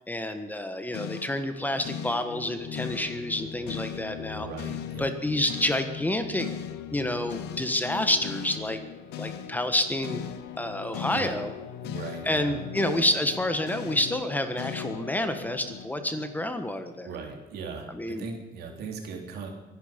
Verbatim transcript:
and uh, you know, they turn your plastic bottles into tennis shoes and things like that now. Right. But these gigantic, you know, disasters like like Palestine, uh, Ohio, right. and you know, we, as far as I know, we still don't have an actual manifest of what's in the groundwater there. Right. Yeah. I mean, I think yeah, things get con-